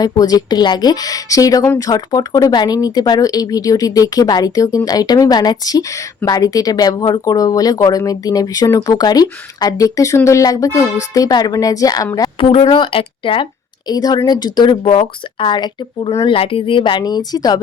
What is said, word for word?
প্রজেক্টে লাগে সেই রকম ঝটপট করে বানিয়ে নিতে পারো এই ভিডিওটি দেখে। বাড়িতেও কিন্তু এটা আমি বানাচ্ছি, বাড়িতে এটা ব্যবহার করবো বলে গরমের দিনে ভীষণ উপকারী আর দেখতে সুন্দর লাগবে। কেউ বুঝতেই পারবে না যে আমরা পুরনো একটা এই ধরনের জুতোর বক্স আর একটা পুরনো লাঠি দিয়ে বানিয়েছি। তবে